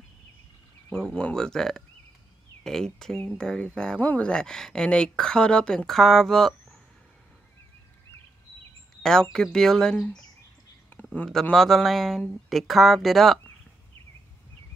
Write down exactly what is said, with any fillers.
When, when was that? eighteen thirty-five. When was that? And they cut up and carve up Alkebulan, the motherland. They carved it up.